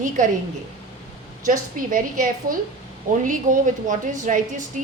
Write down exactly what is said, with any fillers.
नहीं करेंगे. Just be very careful. Only go with what is righteous.